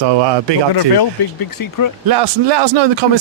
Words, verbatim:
So uh, big Not up to you. Reveal, big big secret. Let us let us know in the comments.